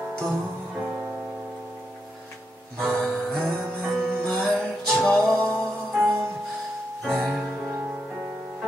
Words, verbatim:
또 마음은 말처럼 늘